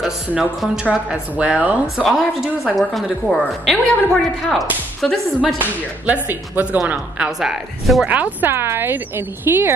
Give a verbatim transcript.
a snow cone truck as well. So all I have to do is like work on the decor. And we having a party at the house. So this is much easier. Let's see what's going on outside. So we're outside and here